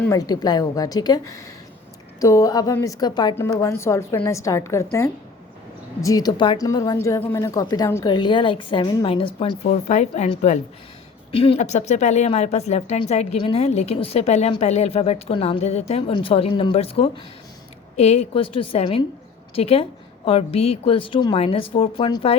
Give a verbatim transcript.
Multiply होगा, ठीक है। तो अब हम इसका पार्ट नंबर वन सॉल्व करना स्टार्ट करते हैं जी। तो पार्ट नंबर वन जो है वो मैंने कॉपी डाउन कर लिया, like seven minus point four five and twelve. अब सबसे पहले हमारे पास लेफ्ट हैंड साइड गिवन है, लेकिन उससे पहले हम पहले अल्फ़ाबेट्स को नाम दे देते हैं, सॉरी नंबर्स को। ए इक्वल्स टू सेवन, ठीक है, और B equals to minus four point five